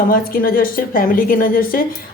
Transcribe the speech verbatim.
समाज की नज़र से, फैमिली की नज़र से